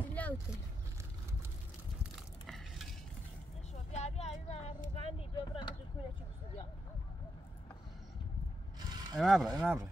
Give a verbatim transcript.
Стріляйте. Що, piano piano arroganti, poi prendo il cuore ci posso. E apro, e apro.